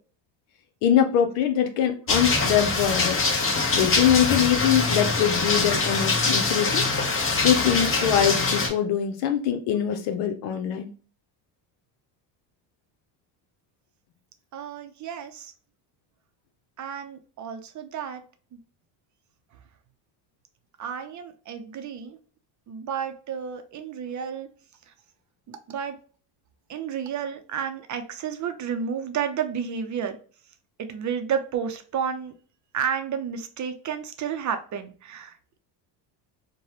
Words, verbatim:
inappropriate that can harm them forever. Waiting until evening that could be the kind of maturity to think twice before doing something irreversible online. Uh, yes, and also that I am agree, but uh, in real, but in real, and access would remove that the behavior. It will the postpone, and a mistake can still happen.